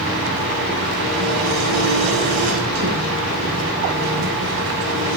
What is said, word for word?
(no speech)